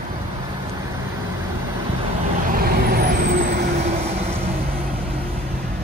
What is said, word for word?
(no speech)